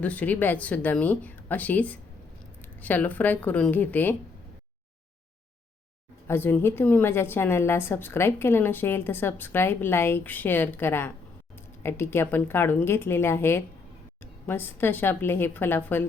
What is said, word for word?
दुसरी बॅचसुद्धा मी अशीच shallow fry करून घेते। अजूनही तुम्ही माझ्या चॅनलला सबस्क्राईब केलं नसेल तर सबस्क्राईब, लाईक, शेअर करा। या टिक्या आपण काढून घेतलेल्या आहेत। मस्त असे आपले हे फलाफल